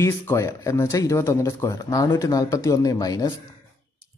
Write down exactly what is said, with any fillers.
T square എന്ന് വെച്ചാൽ ഇരുപത്തൊന്നിൻ്റെ square നാനൂറ്റി നാൽപ്പത്തി ഒന്ന് മൈനസ്